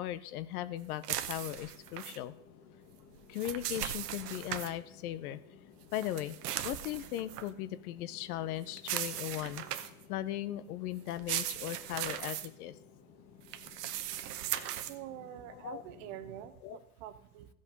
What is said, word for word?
Cards and having backup power is crucial. Communication can be a lifesaver. By the way, what do you think will be the biggest challenge during a one? Flooding, wind damage, or power outages? For our area, probably